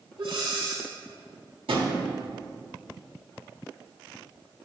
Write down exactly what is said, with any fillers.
(no speech)